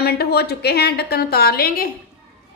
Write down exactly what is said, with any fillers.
minute हो चुके हैं, ढक्कन उतार लेंगे